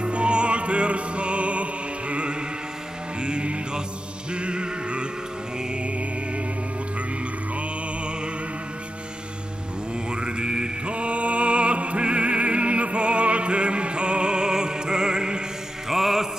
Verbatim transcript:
Dem Garten, das